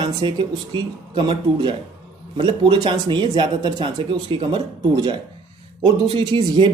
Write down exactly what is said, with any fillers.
Chance है कि उसकी कमर टूट जाए, मतलब पूरे चांस नहीं है, ज्यादातर चांस है कि उसकी कमर टूट जाए। और दूसरी चीज ये